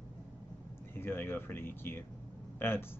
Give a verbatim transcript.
He's gonna go for the E Q. That's